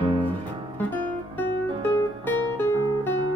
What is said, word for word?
(no speech)